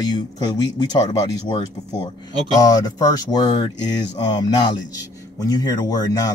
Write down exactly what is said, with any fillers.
you because we we talked about these words before. Okay. Uh, the first word is um knowledge. When you hear the word knowledge.